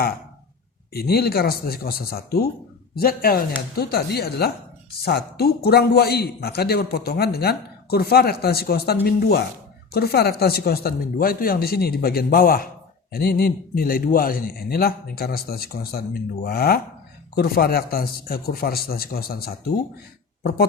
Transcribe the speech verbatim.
Ini lingkaran sentris kawasan satu. Z L-nya itu tadi adalah satu kurang dua I. Maka dia berpotongan dengan kurva rektansi konstan min dua. Kurva rektansi konstan min dua itu yang di sini, di bagian bawah. Ini, ini nilai dua di sini. Inilah lingkaran rektansi konstan min dua. Kurva rektansi, eh, kurva rektansi konstan satu.